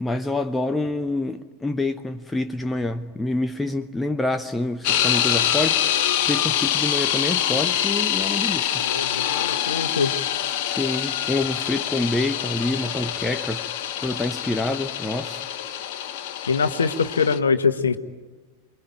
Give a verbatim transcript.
Mas eu adoro um, um bacon frito de manhã. Me, me fez lembrar, assim, vocês comem coisa forte. Bacon frito de manhã também é forte e é uma delícia. Sim, um ovo frito com bacon ali, uma panqueca, quando tá inspirado. Nossa. E na sexta-feira à noite, assim?